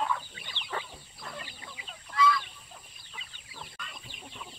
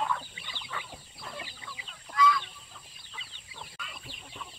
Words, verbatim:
(no speech)